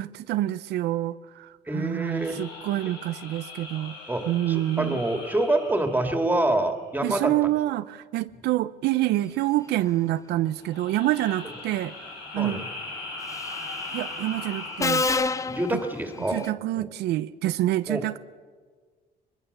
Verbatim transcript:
やってたんですよ。えああ、すっえ、ごい昔ですけど。うあ、そ、あん。の、小学校の場所はえ、それ山だったんですか？は、えっと、いえいえ、兵庫県だったんですけど、山じゃなくて、あの、はい。いや、山じゃなくて、住宅地ですえ、住か？宅地ですね。住宅